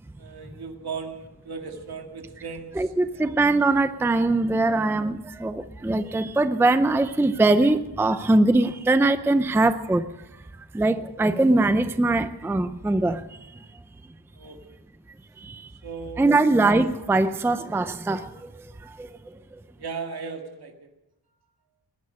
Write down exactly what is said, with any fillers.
Uh, you've gone to a restaurant with Like friends. it's depend on a time where I am so like that. But when I feel very uh, hungry, then I can have food. Like I can manage my uh, hunger. Okay. And So, I like white sauce pasta. yeah, I also like it.